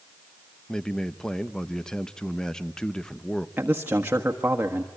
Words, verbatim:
may be made plain by the attempt to imagine two different worlds. At this juncture, her father and